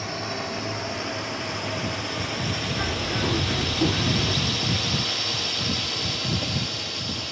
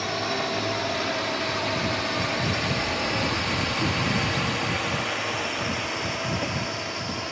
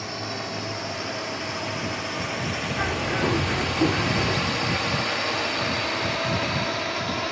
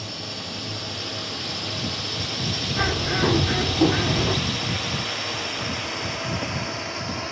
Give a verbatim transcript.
(no speech)